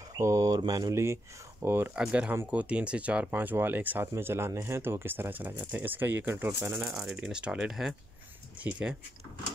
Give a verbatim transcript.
और मैनुअली, और अगर हमको तीन से चार पाँच वाल एक साथ में चलाने हैं तो वो किस तरह चला जाते हैं। इसका ये कंट्रोल पैनल है, ऑलरेडी इंस्टॉलेड है, ठीक है।